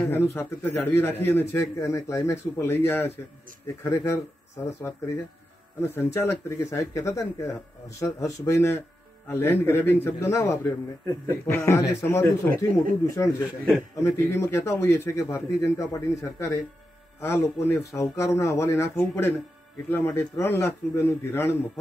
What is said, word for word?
એનું સાતત્ય જાળવી રાખી અને છેક એને ક્લાઇમેક્સ ઉપર લઈ આવ્યા છે એ ખરેખર સરસ વાત કરી છે. અને સંચાલક તરીકે સાહેબ કહેતા હતા ને કે હર્ષભાઈને આ લેન્ડ ગ્રેબિંગ શબ્દ ના વાપર્યો એમને, પણ આ જે સમાજનું સૌથી મોટું દૂષણ છે. અમે ટીવીમાં કહેતા હોઈએ છીએ કે ભારતીય જનતા પાર્ટીની સરકારે આ લોકોને સાહુકારોના હવાલે ના થવું પડે ને એટલા માટે ત્રણ લાખ રૂપિયાનું ધિરાણ મફત